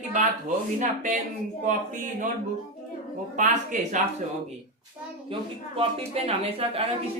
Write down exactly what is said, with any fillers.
की बात होगी ना, पेन कॉपी नोटबुक वो पास के हिसाब से होगी, क्योंकि कॉपी पेन हमेशा अगर किसी